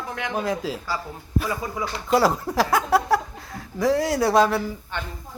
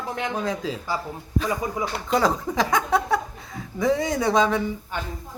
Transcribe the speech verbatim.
โมเมนต์โมเมนต์ติครับผมคนละคนคนละคนคนละคนนี่นึกว่ามันอัน